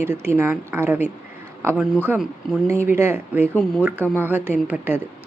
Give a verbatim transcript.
நிறுத்தினான் அரவிந்த். அவன் முகம் முன்னைவிட வெகு மூர்க்கமாக தென்பட்டது.